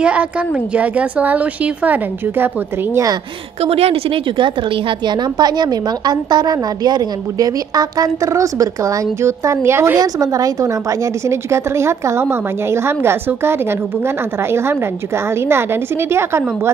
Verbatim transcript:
Ia akan menjaga selalu Syifa dan juga putrinya. Kemudian di sini juga terlihat ya, nampaknya memang antara Nadia dengan Bu Dewi akan terus berkelanjutan ya. Kemudian sementara itu nampaknya di sini juga terlihat kalau mamanya Ilham gak suka dengan hubungan antara Ilham dan juga Alina, dan di sini dia akan membuat